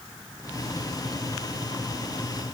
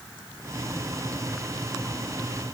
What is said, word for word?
(no speech)